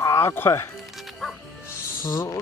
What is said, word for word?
八块，十